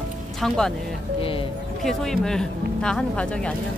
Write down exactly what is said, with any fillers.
장관을 예, 국회 소임을 다 한 과정이 아니었나.